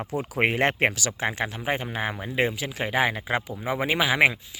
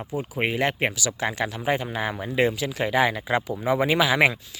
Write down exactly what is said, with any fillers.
พูดคุยแลกเปลี่ยนประสบการณ์การทำไร่ทำนาเหมือนเดิมเช่นเคยได้นะครับผมเนาะวันนี้มาหาแม่ง